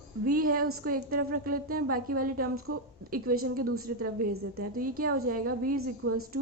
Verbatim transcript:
v है उसको एक तरफ रख लेते हैं, बाकी वाली टर्म्स को इक्वेशन के दूसरी तरफ भेज देते हैं। तो ये क्या हो जाएगा, v इज इक्वल्स टू